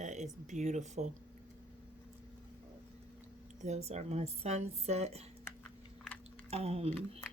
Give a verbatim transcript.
That is beautiful. Those are my sunset um,